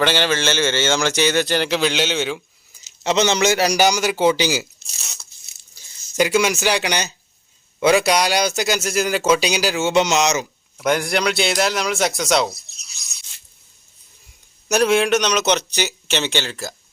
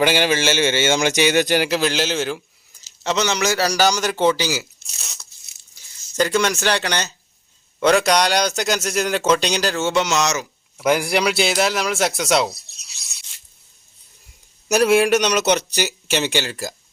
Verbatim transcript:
ഇവിടെ ഇങ്ങനെ വിള്ളൽ വരും. ഇത് നമ്മൾ ചെയ്ത് വെച്ചതിനൊക്കെ വിള്ളൽ വരും. അപ്പോൾ നമ്മൾ രണ്ടാമതൊരു കോട്ടിങ് ശരിക്കും മനസ്സിലാക്കണേ. ഓരോ കാലാവസ്ഥക്കനുസരിച്ച് ഇതിൻ്റെ കോട്ടിങ്ങിൻ്റെ രൂപം മാറും. അപ്പോൾ അതനുസരിച്ച് നമ്മൾ ചെയ്താൽ നമ്മൾ സക്സസ് ആവും. എന്നിട്ട് വീണ്ടും നമ്മൾ കുറച്ച് കെമിക്കൽ എടുക്കുക.